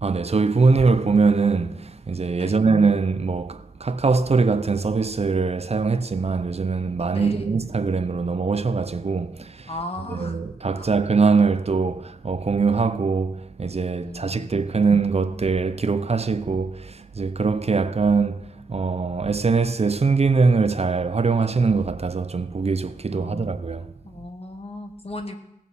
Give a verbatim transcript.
아, 네. 저희 부모님을 보면은 이제 예전에는 뭐 카카오 스토리 같은 서비스를 사용했지만 요즘은 많이들 네. 인스타그램으로 넘어오셔가지고 이제 아, 각자 근황을 또 어, 공유하고 이제 자식들 크는 것들 기록하시고 이제 그렇게 약간 어, 에스엔에스의 순기능을 잘 활용하시는 것 같아서 좀 보기 좋기도 하더라고요. 어, 부모님